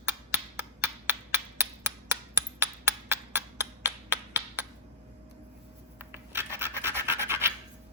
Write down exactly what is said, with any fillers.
(no speech)